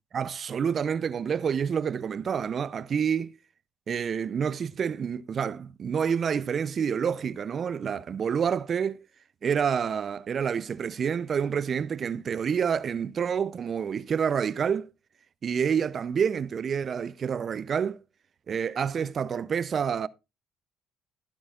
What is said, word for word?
Absolutamente complejo y es lo que te comentaba, ¿no? Aquí eh, no existe, o sea, no hay una diferencia ideológica, ¿no? La, Boluarte era, era la vicepresidenta de un presidente que en teoría entró como izquierda radical y ella también en teoría era de izquierda radical. Eh, hace esta torpeza.